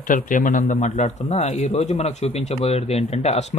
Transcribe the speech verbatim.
Doctor ప్రేమానంద మాట్లాడుతున్నా. ఈరోజు మనకు చూపించబోయేది ఏంటంటే అస్మ